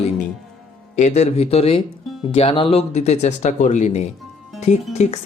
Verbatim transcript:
এদের ভিতরে জ্ঞানালোক দিতে চেষ্টা করলি নে। ঠিক ঠিক